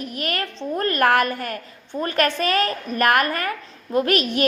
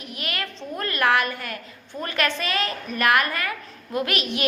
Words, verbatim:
ये फूल लाल है। फूल कैसे है? लाल है, वो भी ये